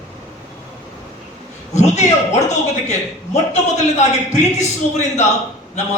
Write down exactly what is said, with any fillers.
ಹೃದಯ ಒಡೆದೋಗೋದಕ್ಕೆ ಮೊಟ್ಟ ಮೊದಲನೇದಾಗಿ ಪ್ರೀತಿಸುವವರಿಂದ ನಮ್ಮ